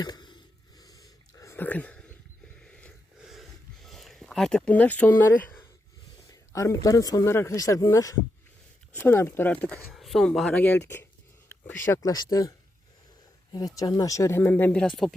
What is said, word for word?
Bakın. Artık bunlar sonları. Armutların sonları arkadaşlar bunlar. Son armutlar artık. Sonbahara geldik. Kış yaklaştı. Evet canlar, şöyle hemen ben biraz toplayayım.